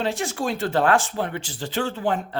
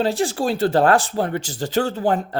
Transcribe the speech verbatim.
I just go into the last one, which is the third one.